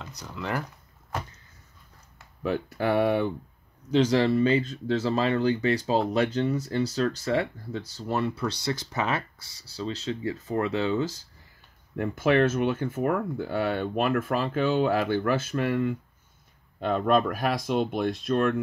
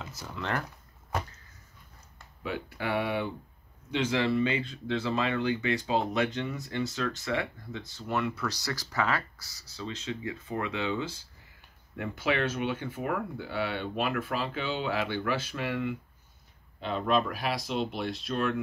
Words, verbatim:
on there. But uh, there's a major, there's a minor league baseball Legends insert set that's one per six packs, so we should get four of those. Then players we're looking for: uh, Wander Franco, Adley Rutschman, uh, Robert Hassel, Blaze Jordan.